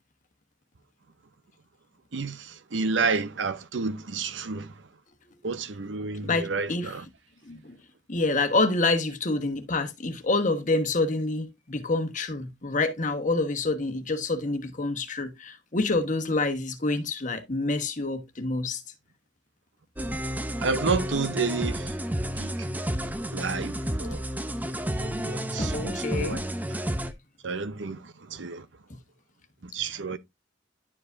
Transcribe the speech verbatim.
If a lie I've told is true, what will ruin me Like right if now? yeah, like all the lies you've told in the past, if all of them suddenly become true right now, all of a sudden it just suddenly becomes true. Which of those lies is going to like mess you up the most? I've not told any lie, but most of my Okay. life. So I don't think it will destroy